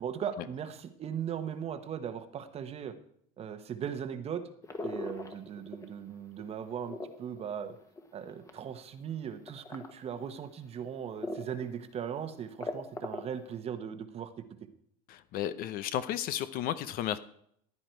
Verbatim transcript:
Bon, en tout cas, Mais merci énormément à toi d'avoir partagé, heu ces belles anecdotes et heu, de de de de m de m'avoir un petit peu, bah, heu, transmis, heu, tout ce que tu as ressenti durant, heu, ces années d'expérience et franchement, c'était un réel plaisir de de pouvoir t'écouter. Beh, heu, je t'en prie, c'est surtout moi qui te remer